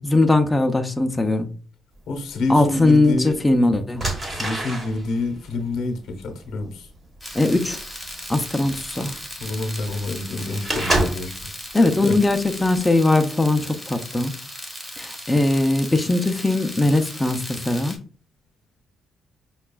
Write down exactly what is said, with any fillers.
Zümrüt Anka Yoldaşları'nı seviyorum. O Sirius'un Altıncı girdiği film oluyor. Sirius'un girdiği film neydi peki, hatırlıyor musun? E, üç. Askarantus'a. O zaman ben ona izledim. Evet, onun gerçekten şey var falan, çok tatlı. E, beşinci film Melez Prens mesela.